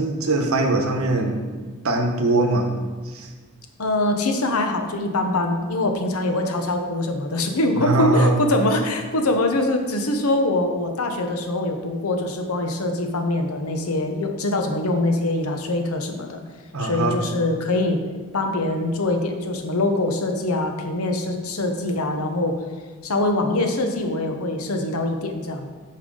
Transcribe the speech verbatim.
这 Fiverr 上面单多吗？呃，其实还好，就一般般，因为我平常也会抄抄股什么的，所以我不不怎么不怎么就是，只是说我我大学的时候有读过，就是关于设计方面的那些，用知道怎么用那些 Illustrator 什么的，所以就是可以帮别人做一点，就什么 logo 设计啊、平面设设计啊，然后稍微网页设计我也会涉及到一点这样。